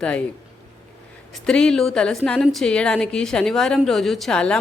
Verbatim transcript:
వస్తాయి. స్త్రీలు తలస్నానం చేయడానికి శనివారం రోజు చాలా